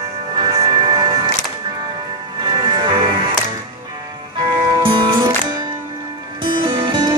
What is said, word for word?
(no speech)